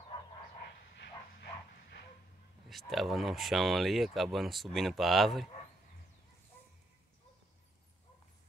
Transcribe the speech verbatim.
Estava no chão ali, acabando subindo para a árvore.